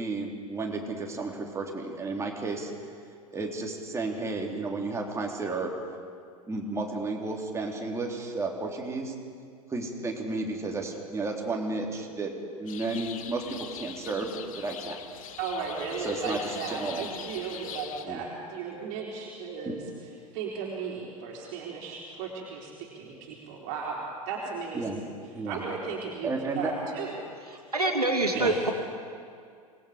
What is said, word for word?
when they think of someone to refer to me. And in my case, it's just saying, hey, you know, when you have clients that are multilingual, Spanish, English, uh, Portuguese, please think of me because I, you know, that's one niche that many, most people can't serve that I can. Oh, I really so it's like not just that. general. I really like yeah. that. Your niche is think of me for Spanish, Portuguese speaking people. Wow, that's amazing. Yeah. Yeah. I'm going to think of you and, for and that, that too. I didn't know you spoke. Yeah.